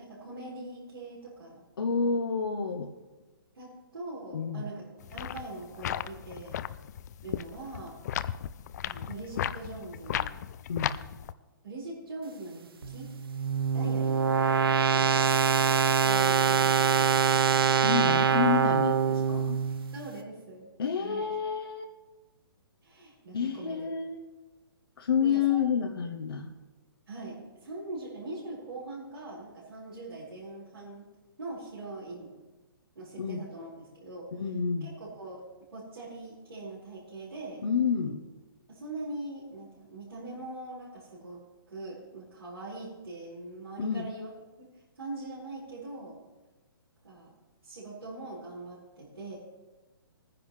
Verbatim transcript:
なんかコメディ系とかおおだと、うん、あなんか何回もこう見てるのはブリジット・ジョーンズの、うん、ブリジット・ジョーンズの日記ダイアリー、そうです。えー、えー、そういう映画があるんだ。はい、さんじゅう、にじゅう後半か、なんかさんじゅう代前半のヒロインの設定だと思うんですけど、うん、結構こうぽっちゃり系の体型で、うん、そんなになんていうの見た目もなんかすごく可愛いって周りから言われる感じじゃないけど、うん、仕事も頑張ってて